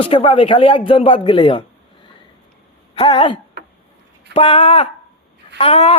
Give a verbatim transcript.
বুঝতে পাবে খালি একজন বাদ গেলে হ্যাঁ পা আ